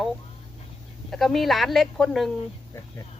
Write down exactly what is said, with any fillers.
แล้วก็มีหลานเล็กคนหนึ่ง